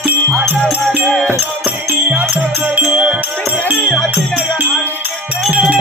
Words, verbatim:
ஆண்டவரே